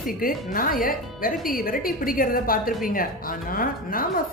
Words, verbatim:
நான் விரட்டி விரட்டி பிடிக்கிறத பார்த்துருப்பீங்க. ஆனா நாம